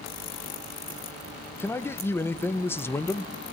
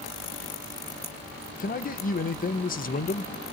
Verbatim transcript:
Can I get you anything, Missus Wyndham?